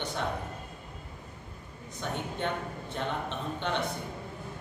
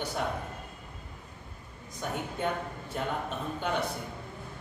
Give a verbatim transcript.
तसा साहित्यात ज्याला अहंकार असेल